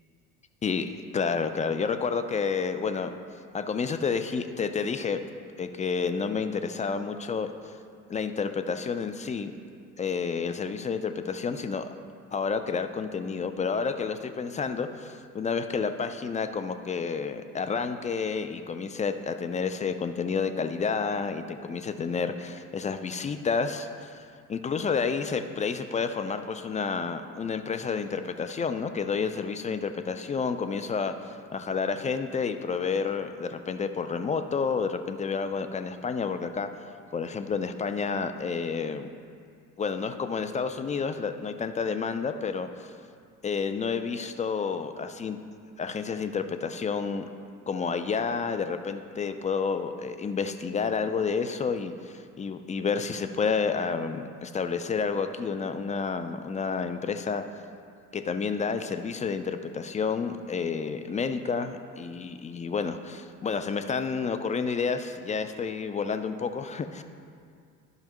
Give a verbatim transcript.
Y claro, claro. Yo recuerdo que, bueno, al comienzo te, deji- te, te dije eh, que no me interesaba mucho la interpretación en sí, eh, el servicio de interpretación, sino ahora crear contenido. Pero ahora que lo estoy pensando, una vez que la página como que arranque y comience a, a tener ese contenido de calidad y te comience a tener esas visitas. Incluso de ahí se, de ahí se puede formar pues una, una empresa de interpretación, ¿no? Que doy el servicio de interpretación, comienzo a, a jalar a gente y proveer de repente por remoto, o de repente veo algo acá en España, porque acá, por ejemplo, en España, eh, bueno, no es como en Estados Unidos, la- no hay tanta demanda, pero eh, no he visto así agencias de interpretación como allá. De repente puedo eh, investigar algo de eso y, y- y ver si se puede am, establecer algo aquí, una, una- una empresa que también da el servicio de interpretación eh, médica. Y, y bueno, bueno, se me están ocurriendo ideas, ya estoy volando un poco.